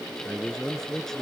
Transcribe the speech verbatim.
Weil wir sonst nichts